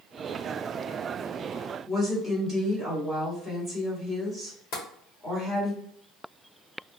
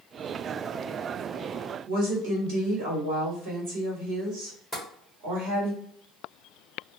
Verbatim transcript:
Was it indeed a wild fancy of his? Or had he